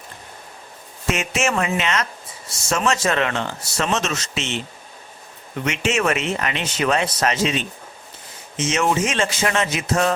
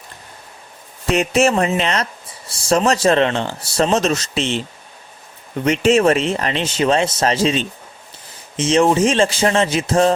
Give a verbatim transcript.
तेथे म्हणण्यात समचरण, समदृष्टी, विटेवरी आणि शिवाय साजिरी एवढी लक्षणं जिथं